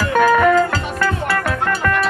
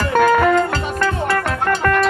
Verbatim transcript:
(no speech)